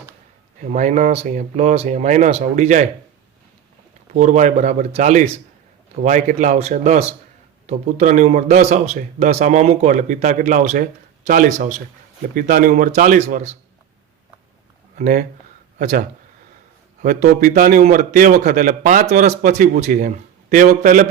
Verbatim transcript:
અહીંયા માઇનસ, અહીંયા પ્લસ, અહીંયા માઇનસ આવડી જાય. ફોર વાય બરાબર ચાલીસ, તો વાય કેટલા આવશે? દસ. તો પુત્રની ઉંમર દસ આવશે. દસ આમાં મૂકો એટલે પિતા કેટલા આવશે? ચાલીસ આવશે. એટલે પિતાની ઉંમર ચાલીસ વર્ષ. અને અચ્છા, હવે તો પિતાની ઉંમર તે વખત એટલે પાંચ વર્ષ પછી પૂછી છે એમ. તે વખતે એટલે